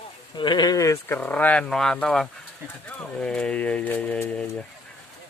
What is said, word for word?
Wih, keren, mantap bang. Iya iya iya iya iya.